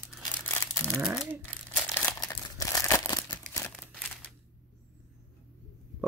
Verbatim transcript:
All right.